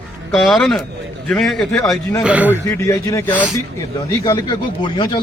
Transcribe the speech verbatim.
ਕਾਰਨ ਜਿਵੇਂ ਇੱਥੇ ਆਈ ਜੀ ਨਾਲ ਗੱਲ ਹੋਈ ਸੀ, ਡੀ ਆਈ ਜੀ ਨੇ ਕਿਹਾ ਸੀ ਇਦਾਂ ਦੀ ਗੱਲ ਕਿ ਅੱਗੋਂ ਗੋਲੀਆਂ ਚੱਲ